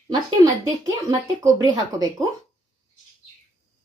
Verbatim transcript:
ಮತ್ತೆ ಮಧ್ಯಕ್ಕೆ ಮತ್ತೆ ಕೊಬ್ಬರಿ ಹಾಕೋಬೇಕು.